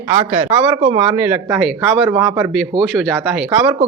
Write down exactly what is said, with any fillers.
आकर खावर को मारने लगता है। खावर वहाँ पर बेहोश हो जाता है। खावर को